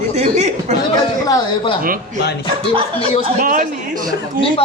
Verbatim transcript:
Titiwi. Pala, eh pala. Banish. Banish.